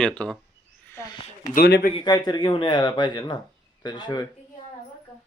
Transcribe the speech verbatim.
येतो. दोन्हीपैकी काहीतरी घेऊन यायला पाहिजे ना, त्याच्याशिवाय